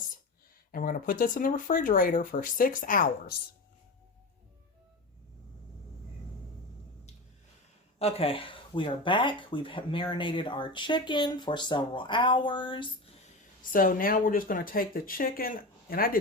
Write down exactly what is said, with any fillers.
And we're going to put this in the refrigerator for six hours. Okay, we are back. We've marinated our chicken for several hours. So now we're just going to take the chicken, and I did